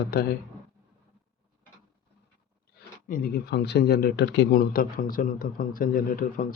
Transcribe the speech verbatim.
आता है। ये देखिए फंक्शन जनरेटर के गुण होता है, फंक्शन होता है, फंक्शन जनरेटर फंक्शन